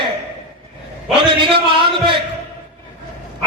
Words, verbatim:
ಒಂದು ನಿಗಮ ಆಗಬೇಕು.